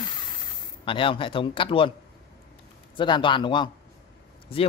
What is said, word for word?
Bạn thấy không? Hệ thống cắt luôn. Rất an toàn đúng không? Riêng